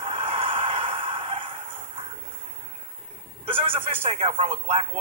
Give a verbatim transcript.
There's always a fish tank out front with black water.